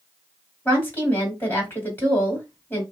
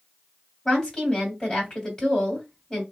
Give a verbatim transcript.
Vronsky meant that after the duel, in